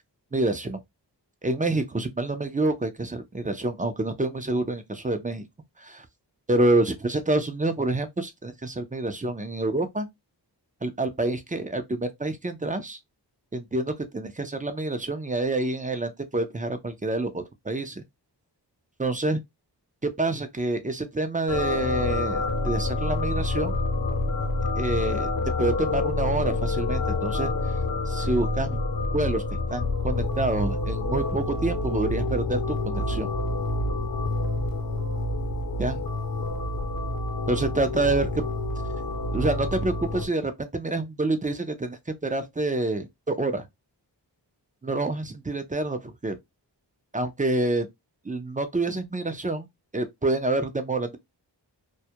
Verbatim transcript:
Migración. En México, si mal no me equivoco, hay que hacer migración, aunque no estoy muy seguro en el caso de México. Pero si fuese Estados Unidos, por ejemplo, si tienes que hacer migración en Europa, al, al país que, al primer país que entras, entiendo que tienes que hacer la migración y ya de ahí en adelante puedes viajar a cualquiera de los otros países. Entonces, ¿qué pasa? Que ese tema de, de hacer la migración eh, te puede tomar una hora fácilmente. Entonces, si buscas vuelos que están conectados en muy poco tiempo, podrías perder tu conexión. ¿Ya? Entonces trata de ver que, o sea, no te preocupes si de repente miras un vuelo y te dice que tienes que esperarte dos horas. No lo vas a sentir eterno porque aunque no tuvieses migración, eh, pueden haber demoras